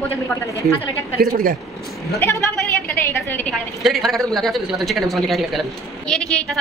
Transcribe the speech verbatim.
बहुत जल्दी कॉपी कर लेते हैं। हां चलो चेक कर फिर से छोड़ दिया। देखा तो ब्लॉग में ये निकलते हैं इधर से लेके आया। चलिए खाना खाते तो मुझे आते हैं चेक करने में सामान क्या क्या। ये देखिए इतना